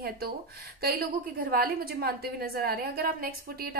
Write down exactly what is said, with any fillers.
है। तो कई लोगों के घर वाले मुझे मानते हुए नजर आ रहे हैं। अगर आप नेक्स्ट अड़तालीस